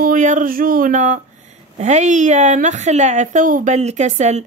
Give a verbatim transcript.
يرجون هيا نخلع ثوب الكسل